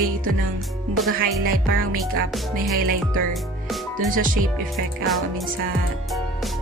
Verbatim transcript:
ito ng kumbaga highlight, parang makeup, may highlighter dun sa shape effect, uh, I mean sa